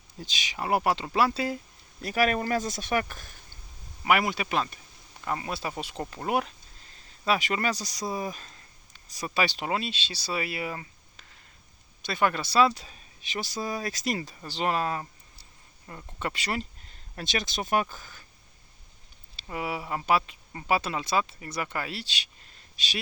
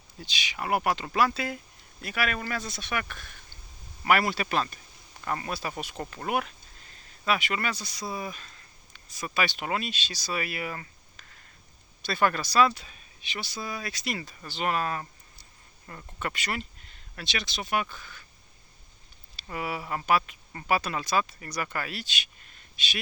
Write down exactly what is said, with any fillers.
Deci am luat patru plante, din care urmează să fac mai multe plante. Cam ăsta a fost scopul lor. Da, și urmează să, să tai stolonii și să-i să-i fac răsad și o să extind zona cu căpșuni. Încerc să o fac în pat, în pat înălțat, exact ca aici, și